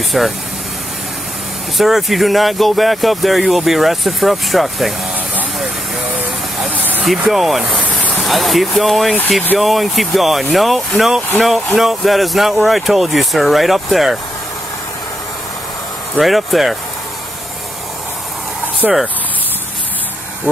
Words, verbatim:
Sir. Sir, if you do not go back up there, you will be arrested for obstructing. Uh, I'm ready to go. I just, keep going. Keep going, keep going, keep going. No, no, no, no, that is not where I told you, sir. Right up there. Right up there. Sir.